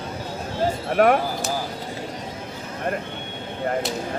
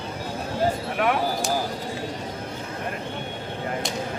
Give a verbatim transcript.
hello